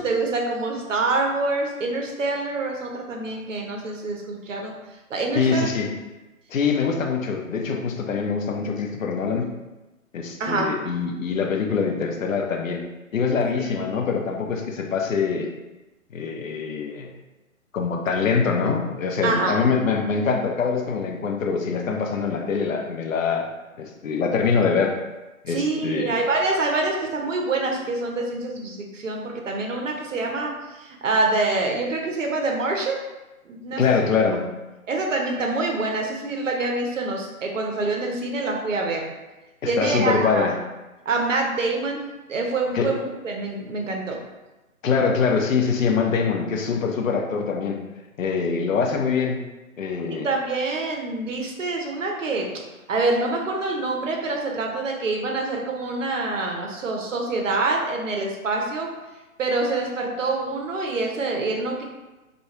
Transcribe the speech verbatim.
¿Te gusta como Star Wars, Interstellar o es otra también que no sé si has escuchado? La Sí, sí, Interstellar. sí. Sí, me gusta mucho. De hecho, justo también me gusta mucho Christopher Nolan. Este, Ajá. y, y la película de Interstellar también. Digo, es larguísima, ¿no? Pero tampoco es que se pase eh, como tan lento, ¿no? O sea, a mí me, Ajá. me- me encanta. Cada vez que me la encuentro, si la están pasando en la tele, la, me la, este, la termino de ver. Sí, hay Este, varias, hay varias que están muy buenas que son de ciencia ficción, porque también una que se llama, ah, de, yo creo que se llama The Martian, no sé claro, si, claro. esa también está muy buena, esa sí la había visto en los, eh, cuando salió en el cine la fui a ver. Está Tiene súper padre. a, a Matt Damon, eh, fue, fue muy Cl- buena, me, me encantó. claro, claro, sí, sí, sí, Matt Damon, que es súper, súper actor también. Eh, lo hace muy bien. Y Eh, también, viste, es una que, a ver, no me acuerdo el nombre, pero se trata de que iban a hacer como una so- sociedad en el espacio, pero se despertó uno y él, se- él no